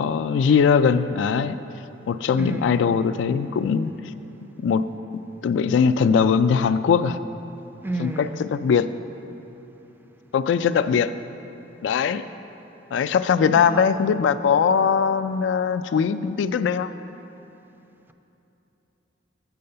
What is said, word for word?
G-Dragon đấy, một trong những idol tôi thấy cũng một từng bị danh là thần đầu âm nhạc Hàn Quốc à, phong cách rất đặc biệt, phong cách rất đặc biệt đấy. Đấy, sắp sang Việt Nam đấy, không biết bà có ờ, chú ý tin tức đấy không?